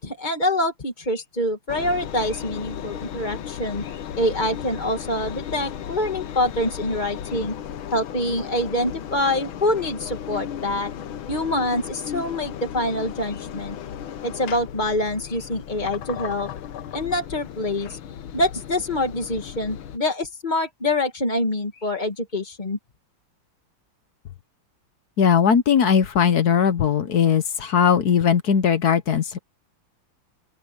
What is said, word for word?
and allow teachers to prioritize meaningful interaction. A I can also detect learning patterns in writing, helping identify who needs support, but humans still make the final judgment. It's about balance, using A I to help and not to replace. That's the smart decision, the smart direction I mean for education. Yeah, one thing I find adorable is how even kindergartens